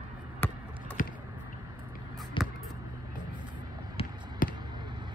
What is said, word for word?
(no speech)